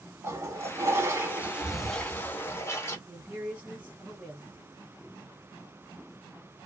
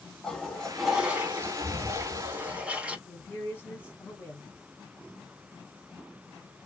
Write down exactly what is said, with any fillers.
The imperiousness of a whim.